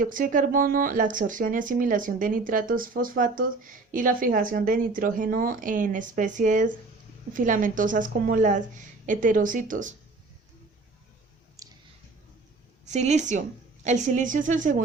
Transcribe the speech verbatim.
dióxido de carbono, la absorción y asimilación de nitratos, fosfatos y la fijación de nitrógeno en especies filamentosas como las heterocitos. Silicio. El silicio es el segundo